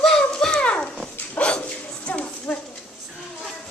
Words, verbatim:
Wow, wow! Oh, still not working.